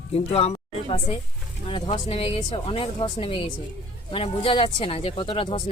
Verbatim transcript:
কিন্তু আমাদের পাশে মানে ধস নেমে গেছে, অনেক ধস নেমে গেছে, মানে বোঝা যাচ্ছে না যে কতটা ধস